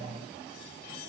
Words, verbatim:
(no speech)